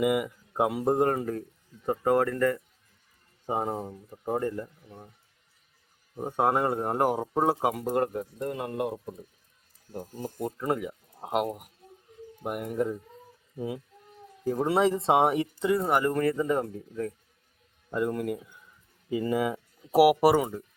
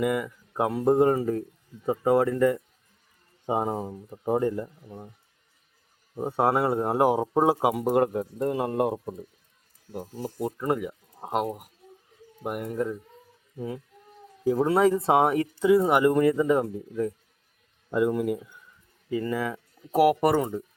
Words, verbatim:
പിന്നെ കമ്പുകളുണ്ട്. തൊട്ടവാടിൻ്റെ സാധനമാണ്, തൊട്ടവാടിയല്ല ഓരോ സാധനങ്ങളൊക്കെ നല്ല ഉറപ്പുള്ള കമ്പുകളൊക്കെ. ഇത് നല്ല ഉറപ്പുണ്ട്, ഇതോ ഒന്നും പൊട്ടണില്ല. ആവോ ഭയങ്കര. എവിടുന്നാ ഇത് സാ ഇത്രയും അലൂമിനിയത്തിൻ്റെ കമ്പി? ഇത് അലൂമിനിയം. പിന്നെ കോപ്പറും ഉണ്ട്.